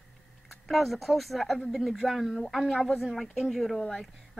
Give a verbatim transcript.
That was the closest I've ever been to drowning. I mean, I wasn't like injured or like